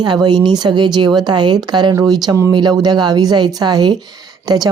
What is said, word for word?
वहिनी सगळे जेवत आहेत कारण रोहीच्या मम्मीला उद्या गावी जायचं आहे त्याच्या